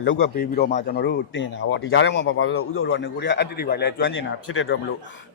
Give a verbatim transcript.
လောက်ကပေးပြီးတော့မှကျွန်တော်တို့တင်တာပေါ့ဒီကြားထဲမှာပါပါဆိုဥစ္စာတို့ကငကိုတွေက attitude တွေလည်းကျွမ်းကျင်တာဖြစ်တဲ့အတွက်မလို့